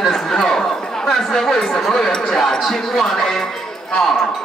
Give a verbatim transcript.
的时候，那是为什么会有假青蛙呢？啊。